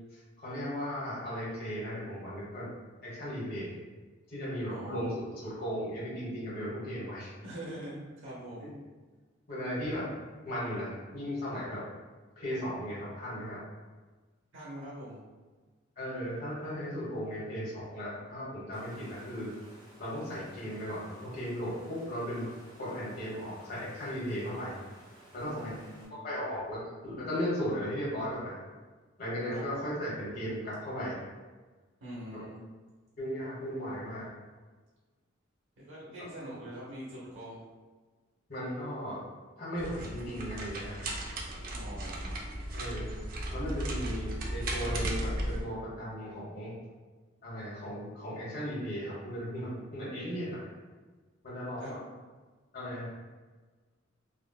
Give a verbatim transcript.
เขาเรียกว่าอะไรเพลย์นะเดี๋ยวผมขอนึกก่อนแอคชั่นรีเพลย์ที่จะมีแบอ๋อบลงสุดสุดโกง everything จริงกับเบลทุกเพลงไว้ ครับผมเป็นอะไรที่แบบมันอยู่นะยิ่งสมัยแบบเพย์สองเนี่ยครับทันไหมครับทันครับผมเออถ้าถ้าใช้สูตรโกงในเพย์สองอ่ะถ้าผมจำไม่ผิดนะคือเราต้องใส่เกมไปก่อนครับพอเกมโหลดปุ๊บเราดึงกดแผ่นเกมออกใส่แอคชั่นรีเพย์เข้าไปแล้วก็อืใส่เข้าไปออกๆแล้วแล้วก็เลือกสูตรอะไรให้เรียบร้อยก่อนนะหลังจากนั้นก็ค่อยใส่แผ่นเกมกลับเข้าไปอืแบบมยุ่งยากวุ่นวายมาก แต่ก็เล่นสนุกนะครับมีสูตรโกงมันก็ถ้าไม่ไหวจริงๆอะไรเงี้ยอ๋อเออแล้วมันจะมีในตัวหนึงแบบเป็นตัวประกันของอะไรของของแอคชั่นรีเพย์ครับมันจะเป็นแบบเหมือนเอเลี่ยนอ่ะมันจะรอแบบครับอะไร